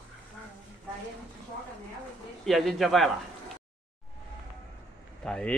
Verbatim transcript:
E a gente já vai lá. Tá aí.